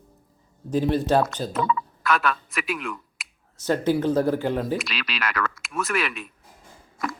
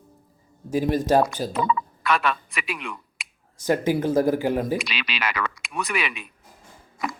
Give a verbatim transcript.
దీని మీద ట్యాప్ చేద్దాం. ఖాతా సెట్టింగ్లు సెట్టింగ్ల దగ్గరికి వెళ్ళండి. మూసివేయండి.